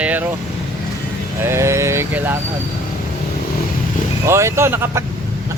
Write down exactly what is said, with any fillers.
Pero eh kailangan. Oh, ito nakapag